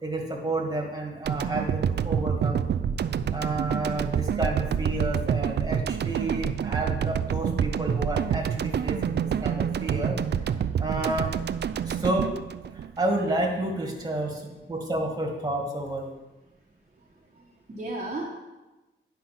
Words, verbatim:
They can support them and uh, help them to overcome uh, this kind of fears and actually help the- those people who are actually facing this kind of fear. Uh, so I would like you to start, put some of your thoughts over. Yeah.